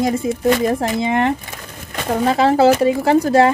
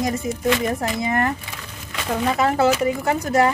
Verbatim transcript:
di situ biasanya, karena kan kalau terigu kan sudah